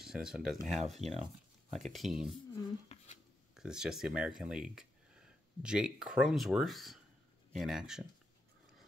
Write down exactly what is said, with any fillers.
So this one doesn't have, you know, like a team. Mm. Because it's just the American League. Jake Cronenworth in action.